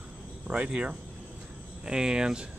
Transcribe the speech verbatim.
right here. And